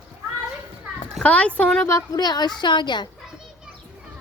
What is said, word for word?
Kay sonra bak buraya aşağı gel.